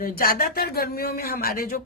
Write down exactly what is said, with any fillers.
ज्यादातर गर्मियों में हमारे जो